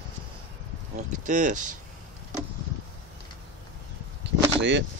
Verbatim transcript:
Look at this. Can you see it?